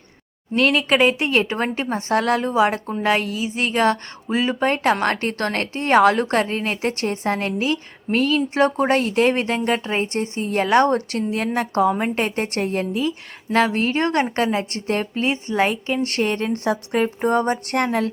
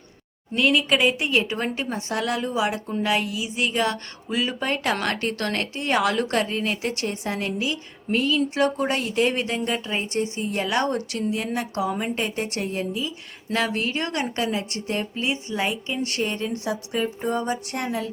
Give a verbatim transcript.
నేను ఇక్కడైతే ఎటువంటి మసాలాలు వాడకుండా ఈజీగా ఉల్లిపాయ టమాటీతోనైతే ఆలు కర్రీని అయితే చేశానండి. మీ ఇంట్లో కూడా ఇదే విధంగా ట్రై చేసి ఎలా వచ్చింది అని నాకు కామెంట్ అయితే చేయండి. నా వీడియో కనుక నచ్చితే please like and share and subscribe to our channel.